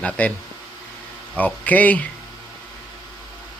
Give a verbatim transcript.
natin. Okay.